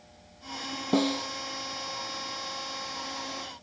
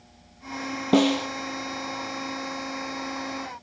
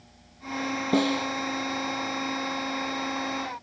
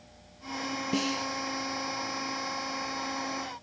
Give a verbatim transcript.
(no speech)